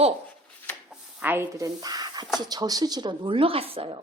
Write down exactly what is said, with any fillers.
아이들은 다 같이 저수지로 놀러 갔어요.